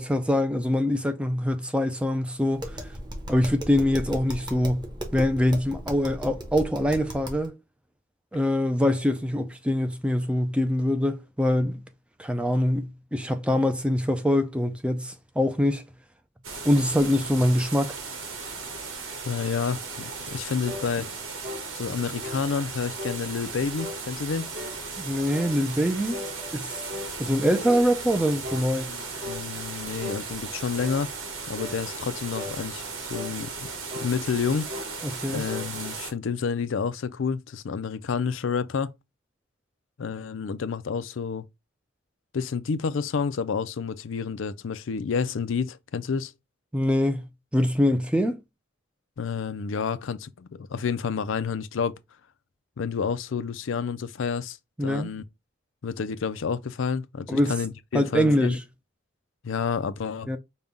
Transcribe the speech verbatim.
ich halt sagen, also man, ich sag, man hört zwei Songs so, aber ich würde den mir jetzt auch nicht so, während, während ich im Auto alleine fahre, äh, weiß ich jetzt nicht, ob ich den jetzt mir so geben würde, weil, keine Ahnung, ich habe damals den nicht verfolgt und jetzt auch nicht. Und es ist halt nicht so mein Geschmack. Naja, ich finde bei so Amerikanern höre ich gerne Lil Baby. Kennst du den? Nee, Lil Baby? Ist so ein älterer Rapper oder so neu? Nee, also gibt's schon länger, aber der ist trotzdem noch eigentlich so mitteljung. Okay. Ähm, ich finde dem seine Lieder auch sehr cool. Das ist ein amerikanischer Rapper. Ähm, und der macht auch so bisschen deepere Songs, aber auch so motivierende. Zum Beispiel Yes Indeed. Kennst du das? Nee. Würdest du mir empfehlen? Ähm, ja, kannst du auf jeden Fall mal reinhören. Ich glaube, wenn du auch so Luciano und so feierst, Ja. dann wird er dir, glaube ich, auch gefallen. Also Aber ich kann es ihn ist auf jeden halt Fall empfehlen. Englisch. Ja, aber Ja.